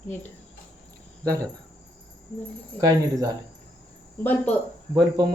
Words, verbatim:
नीट झालं का? काय नीट झालं? Bulb bulb